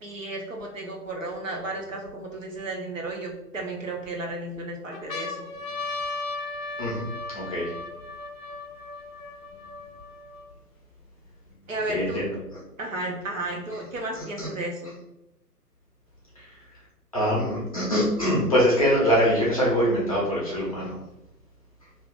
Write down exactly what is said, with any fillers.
Y es como te digo, por una, varios casos, como tú dices, del dinero, y yo también creo que la religión es parte de eso. Mm, ok. Y a Ok, ver, tú, entiendo. ajá, ajá, ¿y tú qué más piensas de eso? Am, pues es que la religión es algo inventado por el ser humano.